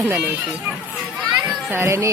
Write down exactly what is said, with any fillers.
అనేసి సరే